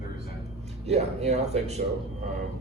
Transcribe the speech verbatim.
Yeah, yeah, I think so. Um,